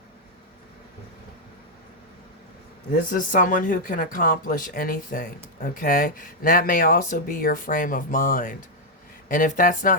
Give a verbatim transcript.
This is someone who can accomplish anything, okay? And that may also be your frame of mind. And if that's not